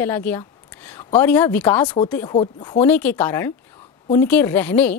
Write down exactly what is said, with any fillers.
चला गया और यह विकास होते हो, होने के कारण उनके रहने